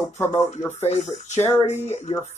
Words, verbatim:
Promote your favorite charity, your